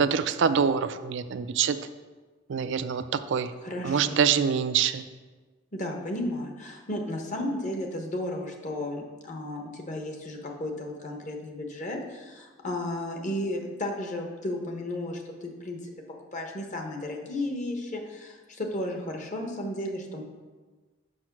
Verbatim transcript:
До трёхсот долларов у меня там бюджет, наверно, вот такой, может, Хорошо. даже меньше. Да, понимаю. Ну, на самом деле это здорово, что, а, у тебя есть уже какой-то вот конкретный бюджет. А, и также ты упомянула, что ты, в принципе, покупаешь не самые дорогие вещи, что тоже хорошо на самом деле, что